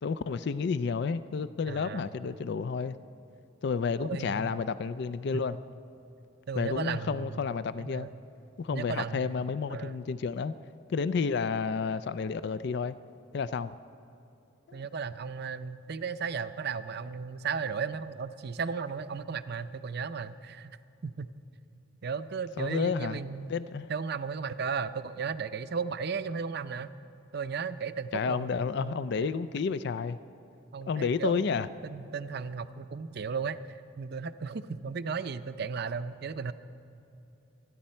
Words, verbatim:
tôi cũng không phải suy nghĩ gì nhiều ấy, cứ, cứ lên lớp À, hả cho, đủ- cho đủ thôi. Tôi về cũng tôi chả làm bài tập này kia, này kia luôn. tôi Về nếu có cũng làm không không làm bài tập này kia, cũng không nếu về có học làm thêm mấy môn trên, trên trường nữa. Cứ đến thi là soạn tài liệu rồi thi thôi, thế là xong. tôi nhớ có lần ông ờ, tiết đến sáu giờ bắt đầu mà ông sáu giờ rưỡi ông mới bắt- chỉ sáu bốn năm ông mới, ông mới có mặt mà tôi còn nhớ mà, kiểu cứ chửi Sáu rưỡi giáo hả? viên. Tết. Sáu bốn năm ông mới có mặt cơ, tôi còn nhớ để kỹ sáu bốn bảy chứ không phải bốn năm nữa, tôi nhớ kỹ từng phút Trời, ông, luôn. ông ông để ý cũng kỹ vậy trời. Ông Ông để thấy ý tôi ấy kiểu nhỉ. tinh tinh thần học cũng chịu luôn ấy, nhưng tôi hết không biết nói gì, tôi cạn lời luôn chỉ biết bình thường.